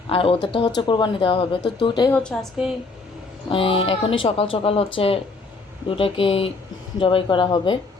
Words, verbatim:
আর ওদেরটা হচ্ছে কোরবানি দেওয়া হবে। তো দুটাই হচ্ছে আজকেই এখনই সকাল সকাল হচ্ছে দুটাকেই জবাই করা হবে।